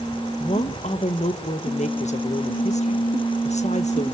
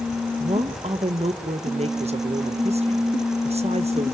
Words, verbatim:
What other noteworthy makers of Roman history, besides those